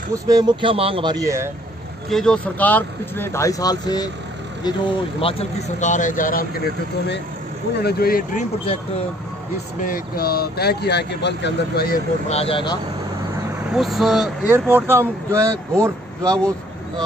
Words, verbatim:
उसमें मुख्य मांग हमारी है कि जो सरकार पिछले ढाई साल से ये जो हिमाचल की सरकार है जयराम के नेतृत्व में, उन्होंने जो ये ड्रीम प्रोजेक्ट इसमें तय किया है कि बल्क के अंदर जो है एयरपोर्ट बनाया जाएगा, उस एयरपोर्ट का जो है घोर जो है वो